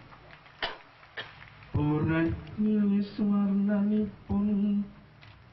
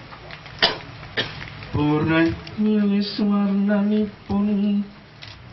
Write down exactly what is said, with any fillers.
Purna ngilis warnanipun